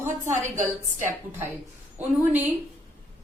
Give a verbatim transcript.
बहुत सारे गलत स्टेप उठाए। उन्होंने